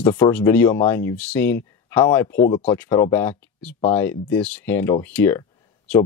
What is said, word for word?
the first video of mine you've seen, how I pull the clutch pedal back is by this handle here. So